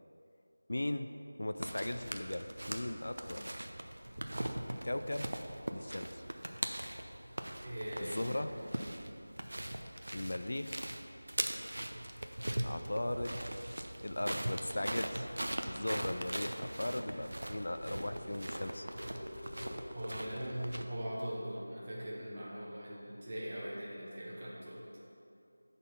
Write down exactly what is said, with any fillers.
مين؟ وما تستعجلش في الإجابة. مين أكبر كوكب للشمس؟ الزهرة، المريخ، عطارد، الأرض. ما تستعجلش. الزهرة، المريخ، عطارد، الأرض. مين أقرب واحد فيهم للشمس؟ هو غالبا هو عطارد. أنا فاكر المعلومة من ابتدائي أو إعدادي بتاعي كان عطارد.